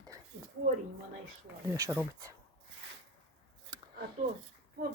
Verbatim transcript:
Корінь вона йшла. Диви, що робиться. А то